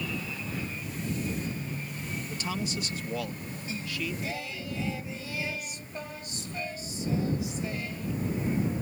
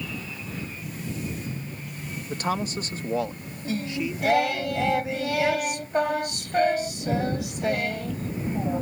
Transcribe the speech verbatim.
But Thomas's is Wally. She